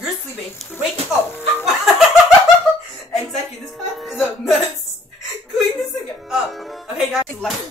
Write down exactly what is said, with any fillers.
You're sleeping. Wake up. Exactly. This class is a mess. Clean this thing up. Okay, guys.